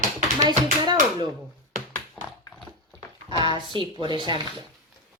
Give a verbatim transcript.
Vais ficar ao globo. Así, por exemplo.